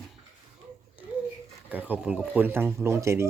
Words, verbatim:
ก็ขอบคุณขอบคุณทั้งลุงใจดี